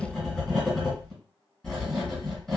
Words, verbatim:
(no speech)